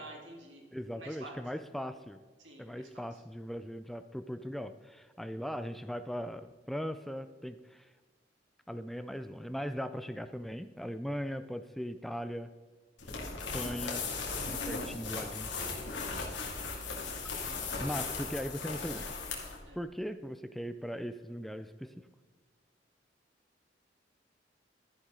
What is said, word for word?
É mais Exatamente, que é mais fácil. fácil. É Sim, mais mais fácil. fácil de um brasileiro entrar por Portugal. Aí lá a gente vai para França, tem a Alemanha é mais longe, mas dá para chegar também. Alemanha, pode ser Itália, Espanha, tudo pertinho do ladinho. Mas, porque aí você me pergunta, por que que você quer ir para esses lugares específicos?